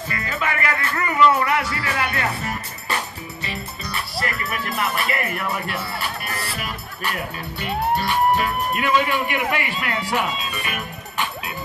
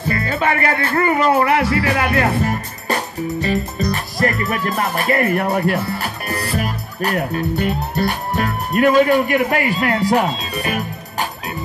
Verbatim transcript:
Everybody got the groove on. I see that out there. Shake it with your mama. Yeah, y'all right here. Yeah. You know we're gonna get a bass man some.